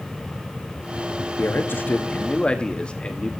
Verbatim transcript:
We are interested in new ideas and new